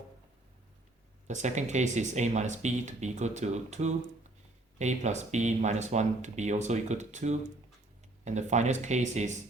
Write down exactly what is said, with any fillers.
the second case is a minus b to be equal to two, a plus b minus one to be also equal to two, and the final case is